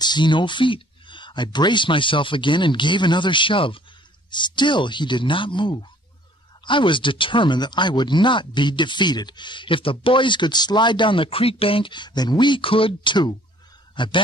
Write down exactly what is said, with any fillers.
see no feet. I braced myself again and gave another shove. Still he did not move. I was determined that I would not be defeated. If the boys could slide down the creek bank, then we could too. I